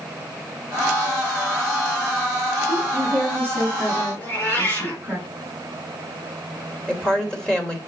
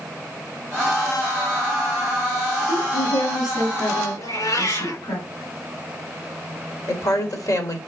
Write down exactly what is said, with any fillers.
You hear me say that? Is she correct? A part of the family